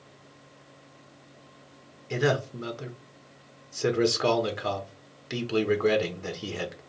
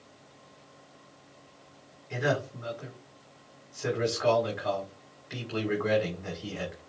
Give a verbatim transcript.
"Enough, mother," said Raskolnikov, deeply regretting that he had